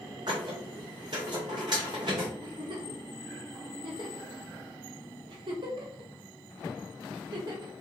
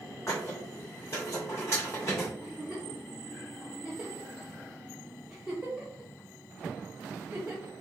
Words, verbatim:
(no speech)